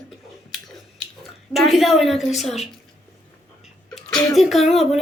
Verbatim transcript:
Ben... Çok güzel oyun arkadaşlar. Evet, kanala abone